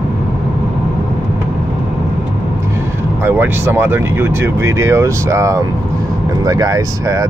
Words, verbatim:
I watched some other YouTube videos, um, and the guys had